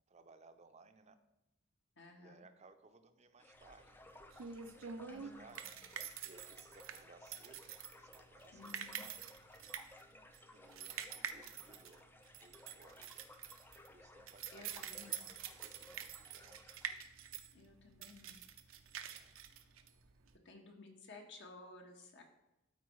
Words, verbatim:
trabalhado online, né? E aí Aham. acaba que eu vou dormir mais tarde. Que isso de Tá mais manhã? tarde, e eu preciso acordar cedo, senão eu começo a Uhum. trabalhar. E aí eu não consigo dormir agora. Por isso tem Eu passado também não. uma rotina de sono. Eu também não. Eu tenho dormido sete horas,